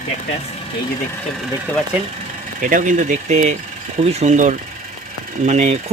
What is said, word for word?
cactus এই যে দেখতে দেখতে পাচ্ছেন, এটাও কিন্তু দেখতে খুবই সুন্দর, মানে